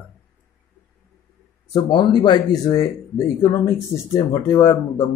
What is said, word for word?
So only by this way, the economic system, whatever the